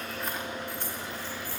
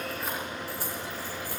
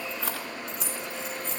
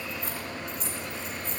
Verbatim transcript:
(no speech)